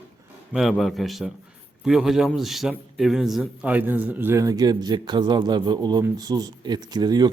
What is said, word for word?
Merhaba arkadaşlar. Bu yapacağımız işlem evinizin, ailenizin üzerine gelebilecek kazalar ve olumsuz etkileri yok